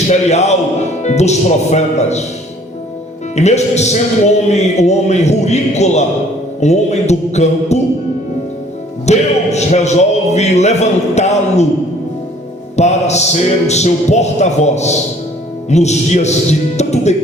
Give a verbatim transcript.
ministerial dos profetas. E mesmo sendo um homem, um homem rurícola, um homem do campo, Deus resolve levantá-lo para ser o seu porta-voz nos dias de tanto declínio.